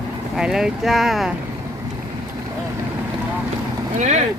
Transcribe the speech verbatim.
ไปเลยจ้า